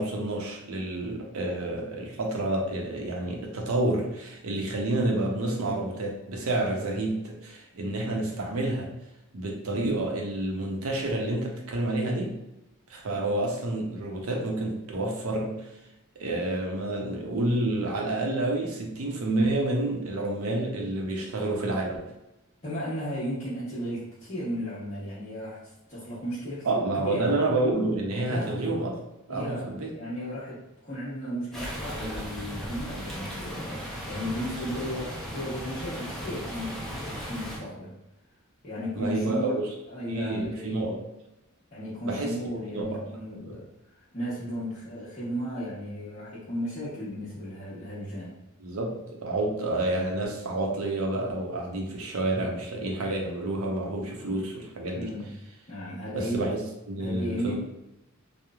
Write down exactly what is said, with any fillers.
وصلناش لل آآ الفترة ال يعني التطوّر اللي يخلّينا نبقى بنصنع روبوتات بسعر زهيد، إن إحنا نستعملها بالطريقة المنتشرة اللي أنت بتتكلّم عليها دي، فهو أصلًا الروبوتات ممكن توفّر آآ ما نقول على الأقل أوي ستين في المية من العمّال اللي بيشتغلوا في العالم. كما أنها يمكن أن تلغي الكثير من العمال، يعني راح ت تخلق مشكلة آه، كثير ما هو ده اللي كبيرة. أنا باقوله، إن هي هتلغيهم أصلًا، قعدوا في هي البيت. يعني راح تكون عندنا مشكلة فاقدة للعمال، يعني يعني بالنسبة للغرباء سبب مشاكل كثير في في المستقبل، يعني ما كل هي بقى شغل بُص، في أيام في نُقط، يعني يكون باحس شغل يعني يكون ب ناس بدون خ خدمة، يعني راح يكون مشاكل بالنسبة لها لهذا الجانب. بالضبط، عُط يعني ناس عواطلية بقى وقاعدين في الشوارع مش لاقيين حاجة يعملوها ومعاهمش فلوس والحاجات دي، إمم، نعم، بس هذه باحس إن في هذه